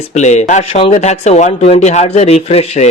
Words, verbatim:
Display, তার সঙ্গে থাকছে ওয়ান টোয়েন্টি হার্টজ এর রিফ্রেশ রেট।